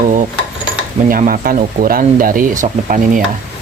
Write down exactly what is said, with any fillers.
untuk menyamakan ukuran dari sok depan ini ya.